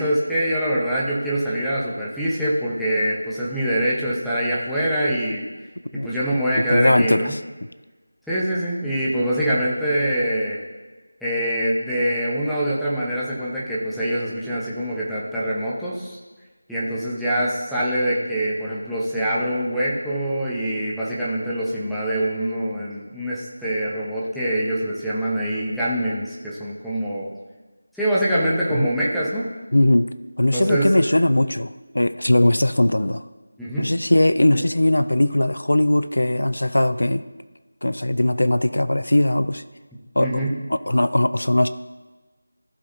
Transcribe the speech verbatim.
¿sabes qué? Yo la verdad, yo quiero salir a la superficie porque pues es mi derecho estar ahí afuera y, y pues yo no me voy a quedar no, aquí, ¿no? Sí, sí, sí. Y pues básicamente... Eh, de una o de otra manera se cuenta que pues ellos escuchan así como que terremotos y entonces ya sale de que por ejemplo se abre un hueco y básicamente los invade uno, un este robot que ellos les llaman ahí gunmens, que son como, sí, básicamente como mechas, ¿no? Uh-huh. Bueno, entonces eso me suena mucho, eh, es lo que me estás contando. Uh-huh. No sé si hay, no sé si hay una película de Hollywood que han sacado que, que, o sea, que tiene una temática parecida o algo así. O, uh-huh. o, o, o, o son las...